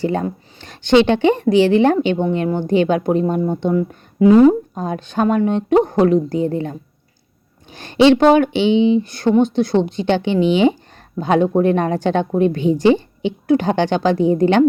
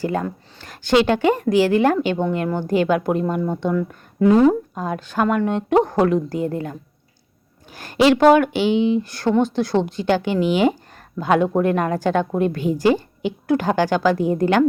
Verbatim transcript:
ছিলাম সেটাকে দিয়ে দিলাম এবং এর মধ্যে এবার পরিমাণ মতন নুন আর সামান্য একটু হলুদ দিয়ে দিলাম। এরপর এই সমস্ত সবজিটাকে নিয়ে ভালো করে নাড়াচাড়া করে ভেজে একটু ঢাকা চাপা দিয়ে দিলাম